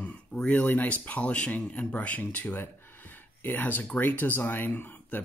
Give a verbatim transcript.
Really nice polishing and brushing to it. It has a great design. The